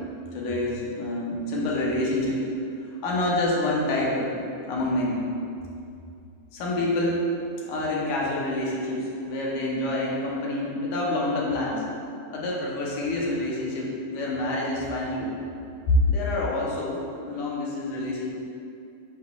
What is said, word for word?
So there is um, simple relationship are not just one type among many. Some people are in casual relationships where they enjoy company without long-term plans. Others prefer serious relationship where marriage is final. There are also long-distance relationships